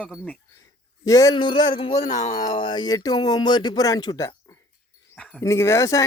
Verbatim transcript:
கம்மி. ஏழ்நூறுரூவா இருக்கும்போது நான் எட்டு ஒம்பது டிப்பர் அனுப்பிச்சி விட்டேன். இன்றைக்கி விவசாயம்